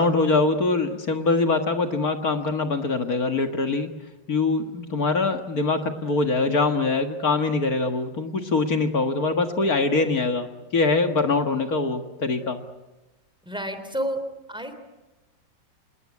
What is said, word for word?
Out हो जाओगे तो सिंपल सी बात है, आपका दिमाग काम करना बंद कर देगा लिटरली। यू तुम्हारा दिमाग खत्म वो हो जाएगा, जाम हो जाएगा, काम ही नहीं करेगा वो, तुम कुछ सोच ही नहीं पाओगे, तुम्हारे पास कोई आइडिया नहीं आएगा। ये है बर्नआउट होने का वो तरीका। राइट, सो आई